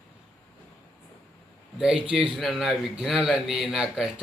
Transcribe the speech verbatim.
దయచేసి నా విఘ్నాలన్నీ, నా కష్ట